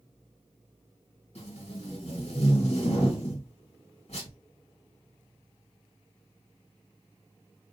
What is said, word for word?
(no speech)